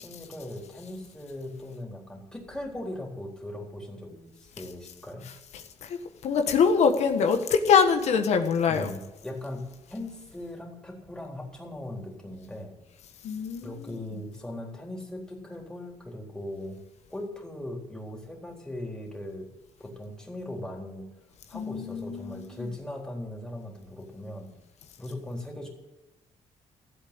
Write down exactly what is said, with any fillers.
취미를 테니스 또는 약간 피클볼이라고 들어보신 적 있으실까요? 피클볼? 뭔가 들어온 것 같긴 한데 어떻게 하는지는 잘 몰라요. 네, 약간 테니스랑 탁구랑 합쳐놓은 느낌인데 음. 여기서는 테니스, 피클볼, 그리고 골프 요 세 가지를 보통 취미로 많이 하고 있어서 정말 길 지나다니는 사람한테 물어보면 무조건 세 개